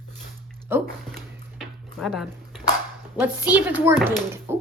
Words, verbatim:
Oh, my bad. Let's see if it's working. Oh.